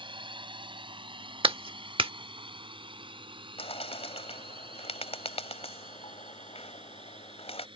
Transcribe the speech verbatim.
(no speech)